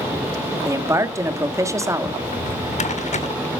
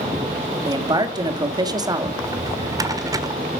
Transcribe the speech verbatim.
They embarked in a propitious hour.